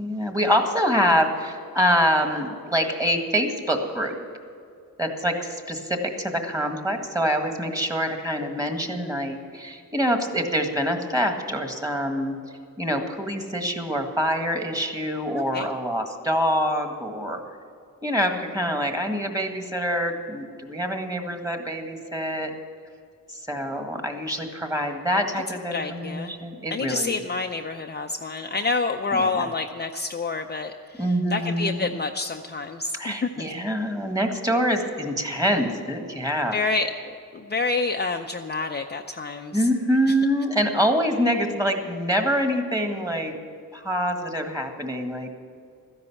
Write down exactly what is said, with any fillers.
Yeah, we also have, um, like, a Facebook group that's, like, specific to the complex, so I always make sure to kinda mention, like, you know, if if there's been a theft or some, you know, police issue or fire issue or Okay. a lost dog or, you know, if you're kinda like, "I need a babysitter. Mm, do we have any neighbors that babysit?" So, I usually provide that type That's a of good idea. information. I It need to see if really my neighborhood has one. I know we're all on, yeah. like, next door, but that can be a bit Mhm. much sometimes. Yeah, next door is intense. Th yeah. Very very, um, dramatic at times. Mhm, and always negative, like, never anything, like, positive happening, like